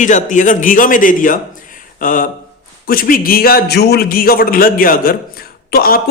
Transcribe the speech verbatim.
जाती है, अगर गीगा में दे दिया, आ, कुछ भी गीगा जूल गीगावाट लग गया अगर, तो आपको